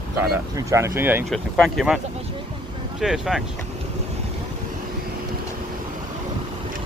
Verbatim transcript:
Like that. Swing Chinese, yeah, interesting. Thank you, mate. Cheers, thanks.